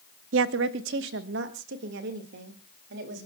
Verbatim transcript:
He had the reputation of not sticking at anything, and it was